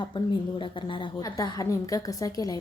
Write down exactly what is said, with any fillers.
आपण मेंदूवडा करणार आहोत. आता हा नेमका कसा केलाय